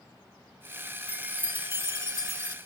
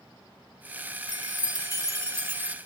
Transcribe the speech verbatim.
(no speech)